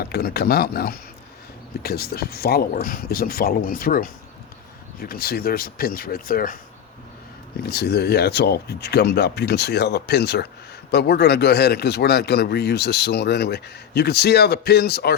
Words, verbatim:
Not going to come out now because the follower isn't following through. You can see there's the pins right there. You can see that, yeah, it's all gummed up. You can see how the pins are. But we're going to go ahead, because we're not going to reuse this cylinder anyway. You can see how the pins are